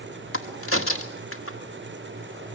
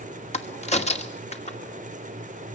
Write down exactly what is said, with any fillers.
(no speech)